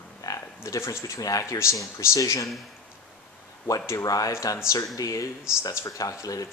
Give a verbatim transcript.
the difference between accuracy and precision, what derived uncertainty is, that's for calculated